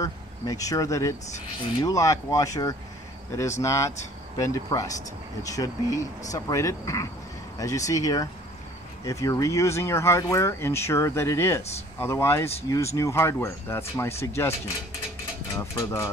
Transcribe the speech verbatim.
Make sure that it's a new lock washer that has not been depressed. It should be separated, as you see here. If you're reusing your hardware, ensure that it is. Otherwise, use new hardware. That's my suggestion uh, for the